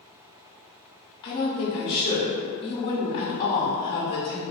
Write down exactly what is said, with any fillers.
I don't think I should. You wouldn't at all have the technology.